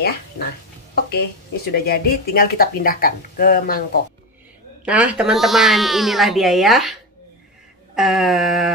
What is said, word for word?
ya. Nah, oke, ini sudah jadi, tinggal kita pindahkan ke mangkok. Nah, teman-teman, inilah dia ya. Uh,